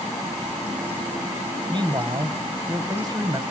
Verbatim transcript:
Meanwhile, your face remembers